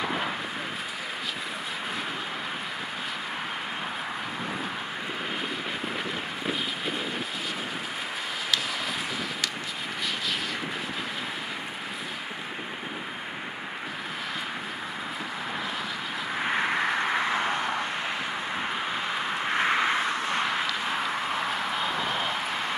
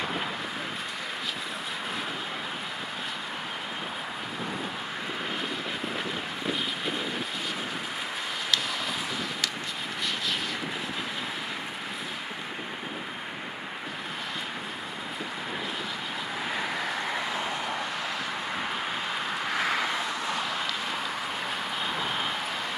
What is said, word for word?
(no speech)